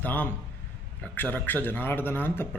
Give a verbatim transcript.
ತಾಂ ರಕ್ಷ ರಕ್ಷ ಜನಾರ್ದನ ಅಂತ